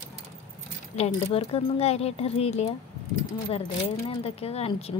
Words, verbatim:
രണ്ടു പേർക്കൊന്നും കാര്യമായിട്ട് അറിയില്ല, വെറുതെ എന്തൊക്കെയോ കാണിക്കുന്നു.